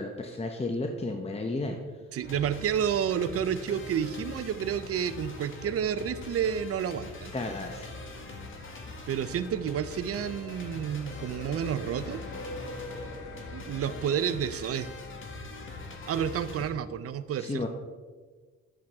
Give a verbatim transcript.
personaje del Lord tiene buena habilidad. Sí, de partida los, los cabros chicos que dijimos, yo creo que con cualquier rifle no lo aguantan. Cagas. Pero siento que igual serían como no menos rotos los poderes de Zoe. Ah, pero estamos con armas, pues no con poder. Sí,